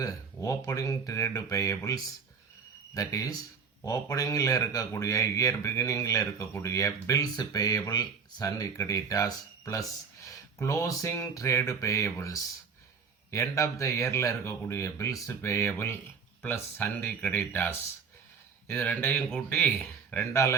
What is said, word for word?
opening trade payables, that is ஓப்பனிங்கில் இருக்கக்கூடிய year பிகினிங்கில் இருக்கக்கூடிய bills payable Sun creditors plus closing trade payables, end of the இயரில் இருக்கக்கூடிய bills payable plus Sun creditors, இது ரெண்டையும் கூட்டி ரெண்டால்